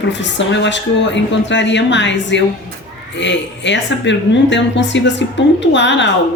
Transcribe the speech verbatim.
profissão eu acho que eu encontraria mais. Eu, é, essa pergunta eu não consigo assim, pontuar algo.